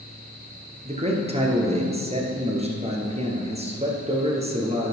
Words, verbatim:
The great tidal wave set in motion by the piano has swept over Isilval